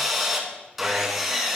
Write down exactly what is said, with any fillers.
(no speech)